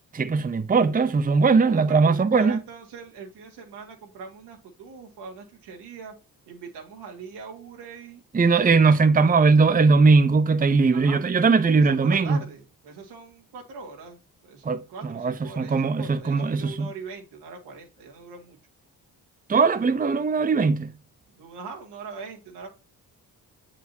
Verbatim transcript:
Sí, pues eso no importa, esos son buenos, las tramas son Bueno, buenas. entonces el, el fin de semana compramos una cotufa, una chuchería, invitamos a Lía, Urey. Y, no- y nos sentamos a ver do- el domingo, que está ahí libre. Yo, Ajá, ta- yo también estoy libre el esa por la domingo. tarde. Esas son cuatro horas, son ¿Cuál? cuatro o No, cinco esos son horas. Eso es como, eso es corto, como, eso dura esos una son. hora y veinte, una hora cuarenta, ya no dura mucho. Todas las películas duran una hora y veinte. Ajá, una hora veinte, una hora